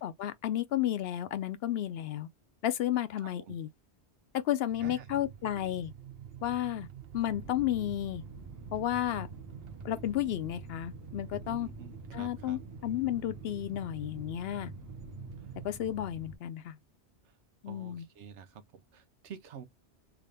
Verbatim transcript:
บอกว่า "อันนี้ก็มีแล้ว อันนั้นก็มีแล้ว แล้วซื้อมาทำคไรมับผม อีก?" แต่คุณสามีอไม่า เข้าใจว่า มันต้องมี เพราะว่าเราเป็นผู้หญิงไงคะ มันก็ต้อง อืม คอา ต้องรับ ๆ ทำให้มันดูดีหน่อย อย่างเงี้ย แต่ก็ซื้อบ่อยเหมือนกันค่ะ อืโอเคม แหละครับผม ที่เขา